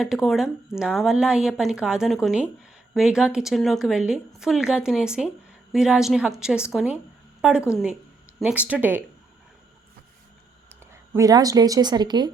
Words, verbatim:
తట్టుకోవడం నా వల్ల అయ్యే పని కాదనుకుని వేగా కిచెన్లోకి వెళ్ళి ఫుల్గా తినేసి విరాజ్ని హక్ చేసుకొని పడుకుంది. నెక్స్ట్ డే విరాజ్ లేచేసరికి